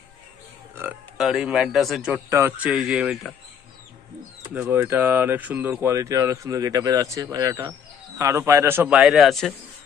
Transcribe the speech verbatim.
আর এই ম্যাড্রাসের চোটটা হচ্ছে এই যে এটা দেখো, এটা অনেক সুন্দর কোয়ালিটির, অনেক সুন্দর গেটআপের আছে পায়রাটা। আরও পায়রা সব বাইরে আছে।